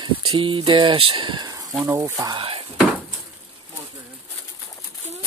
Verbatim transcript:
T one oh five.